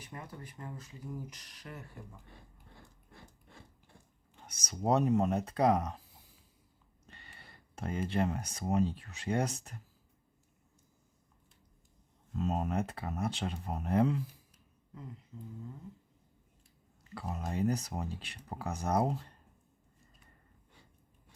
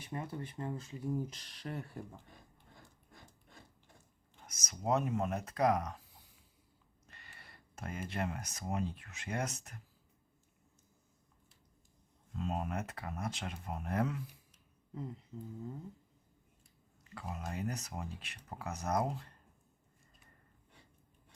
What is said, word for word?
Śmiał, to byś miał już linii trzy chyba. Słoń, monetka. To jedziemy. Słonik już jest. Monetka na czerwonym. Mhm. Kolejny słonik się pokazał.